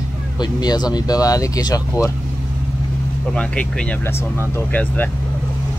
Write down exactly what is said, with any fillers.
hogy mi az, ami beválik, és akkor, akkor már könnyebb lesz onnantól kezdve.